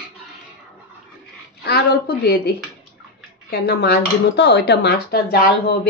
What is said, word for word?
আর অল্প দিয়ে দিই, কেননা মাছ দিব তো, ওইটা মাছটা জাল হবে।